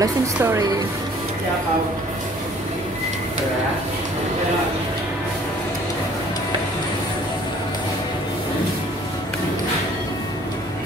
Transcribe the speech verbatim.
Fashion story.